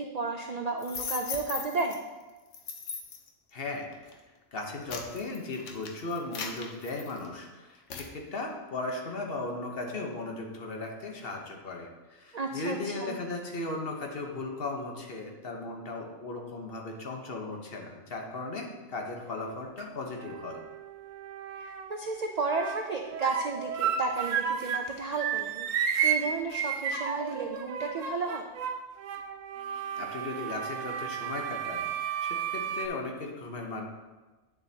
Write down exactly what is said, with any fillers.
পড়াশোনা বা অন্য কাজেও কাজে দেয়? হ্যাঁ, গাছের যত্নে যে ধৈর্য আর মনোযোগ দেয় মানুষ, সেটা পড়াশোনা বা অন্য কাজেও মনোযোগ ধরে রাখতে সাহায্য করে। ধীরে ধীরে দেখা যাচ্ছে অন্য কাজেও ভুল কম হচ্ছে, তার মনটা ওরকম ভাবে চঞ্চল হচ্ছে না, যার কারণে কাজের ফলাফলটা পজিটিভ হয়। আচ্ছা, যে পড়ার ফাঁকে গাছের দিকে তাকালে দেখি যে মাথাটা হালকা লাগে, এই ধরনের শখে সময় দিলে ঘুমটা কি ভালো হয়? আপনি যদি গাছের যত্নে সময় কাটান, সেক্ষেত্রে অনেকের ঘুমের মান